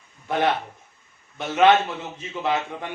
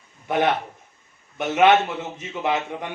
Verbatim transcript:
भला होगा। बलराज मधुप जी को भारत रत्न